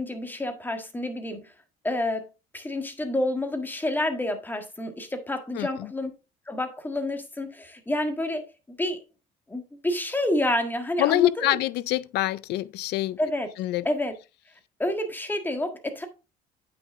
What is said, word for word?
bir şey yaparsın, ne bileyim, eee, pirinçli dolmalı bir şeyler de yaparsın. İşte, Hı patlıcan hı. kullanıp kabak kullanırsın. Yani, böyle, bir bir şey, yani, hani, Ona anladın hitap mı? edecek belki bir şey Evet, düşünülebilir. evet. Öyle bir şey de yok. E, tab